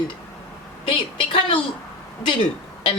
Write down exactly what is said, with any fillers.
They, they kind of didn't. And